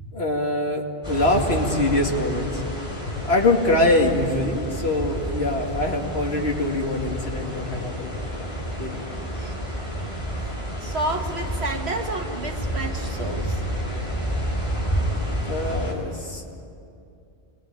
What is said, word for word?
Uh, laugh in serious moments. I don't cry usually, so yeah, I have already told you one incident that had happened. Socks with sandals or mismatched socks? Uh,